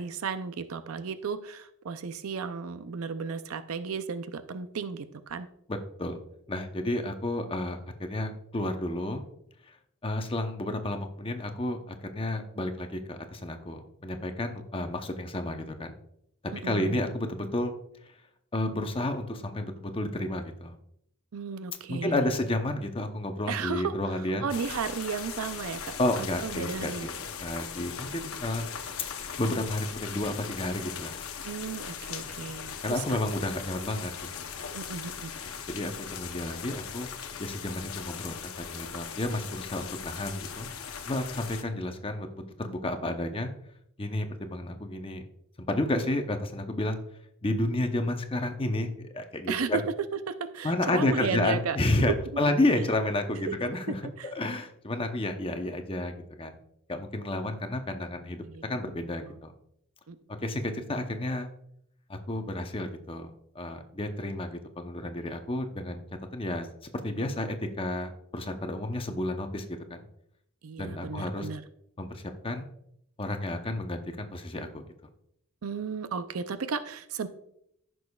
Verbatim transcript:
arisan gitu, apalagi itu posisi yang benar-benar strategis dan juga penting gitu kan. Betul. Nah, jadi aku, eee, akhirnya keluar dulu, eee, selang beberapa lama kemudian aku akhirnya balik lagi ke atasan aku, menyampaikan, eee, maksud yang sama gitu kan. Tapi kali ini Mhm. aku betul-betul, eee, berusaha untuk sampai betul-betul diterima gitu. Mmm, oke. Mungkin ada sejaman gitu aku ngobrol di ruangan dia. Oh, di hari yang sama ya, Kak? Oh enggak, Oh, belum, beda enggak hari. sih, eee, di mungkin, eee, beberapa hari kemudian, dua apa tiga hari gitulah. Mmm, oke oke. Karena Terus aku memang udah nggak nyaman banget gitu. mhm mhm. Jadi aku ketemu dia lagi, aku ya sejaman itu ngobrol kan penyebab dia masih berusaha untuk tahan gitu. Cuma aku sampaikan, jelaskan betul-betul terbuka apa adanya, "Gini pertimbangan aku gini." Sempat juga sih atasan aku bilang, "Di dunia zaman sekarang ini," ya kayak gitu kan, "mana ada Ceramah ya kerjaan" dia, Kak? iya, malah dia yang ceramahin aku gitu kan. Cuman aku ya iya iya aja gitu kan, nggak mungkin ngelawan karena pandangan hidup kita Oke. kan berbeda gitu. Mhm. Oke, singkat cerita akhirnya aku berhasil gitu, eee, dia terima gitu pengunduran diri aku dengan catatan ya seperti biasa etika perusahaan pada umumnya sebulan notice gitu kan. Dan Iya, aku benar harus benar. mempersiapkan orang yang akan menggantikan posisi aku gitu. Mmm, oke. Tapi Kak, seb